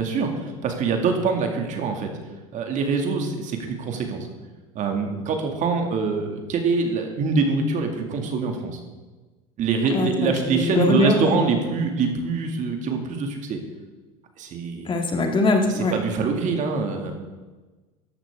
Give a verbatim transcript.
Bien sûr, parce qu'il y a d'autres pans de la culture, en fait. Heu, les réseaux, c'est c'est qu'une conséquence. Hem, quand on prend, heu, quelle est la une des nourritures les plus consommées en France? Les ré les la ch les chaînes de restaurants les plus les plus, heu, qui ont le plus de succès. C'est Heu, c'est McDonald's, c'est pas ouais. Buffalo Grill, hein, heu